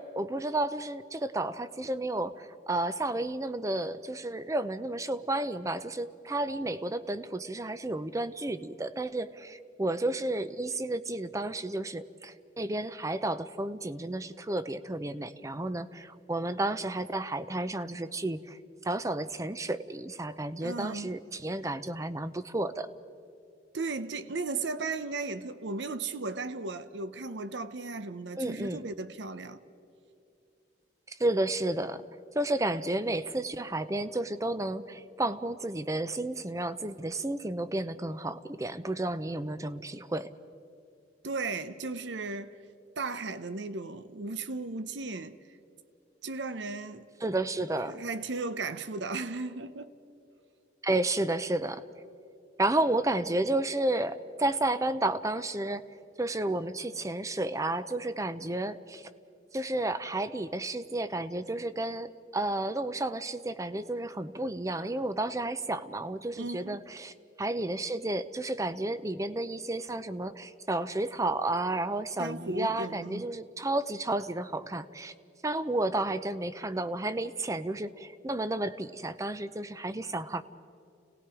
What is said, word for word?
我不知道，就是这个岛它其实没有呃夏威夷那么的，就是热门那么受欢迎吧。就是它离美国的本土其实还是有一段距离的。但是我就是依稀的记得当时就是那边海岛的风景真的是特别特别美。然后呢，我们当时还在海滩上就是去小小的潜水了一下，感觉当时啊。体验感就还蛮不错的。对，这那个塞班应该也特，我没有去过，但是我有看过照片啊什么的，确实特别嗯嗯。的漂亮。是的，是的，就是感觉每次去海边，就是都能放空自己的心情，让自己的心情都变得更好一点。不知道你有没有这种体会？对，就是大海的那种无穷无尽，就让人是的，是的，还挺有感触的。哎，是的，是的。然后我感觉就是在塞班岛，当时就是我们去潜水啊，就是感觉就是海底的世界，感觉就是跟呃陆上的世界感觉就是很不一样。因为我当时还小嘛，我就是觉得嗯，海底的世界就是感觉里边的一些像什么小水草啊，然后小珊瑚鱼啊，有，感觉就是嗯，超级超级的好看。珊瑚我倒还真没看到，我还没潜，就是那么那么底下，当时就是还是小孩儿。